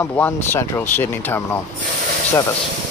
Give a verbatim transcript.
Number one, Central Sydney Terminal. Service.